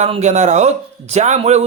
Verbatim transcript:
जाणून घेणार आहोत, ज्यामुळे